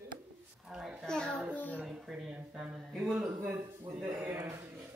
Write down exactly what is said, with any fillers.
I like that. Yeah, that looks really pretty and feminine. It will look good with the ear.